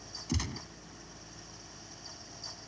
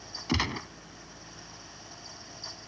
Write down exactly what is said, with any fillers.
(no speech)